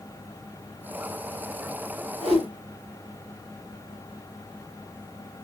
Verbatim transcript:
(no speech)